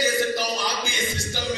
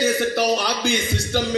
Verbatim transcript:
दे सकता हूं, आप भी इस सिस्टम में